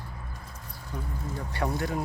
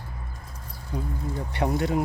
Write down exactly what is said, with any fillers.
음, 병들은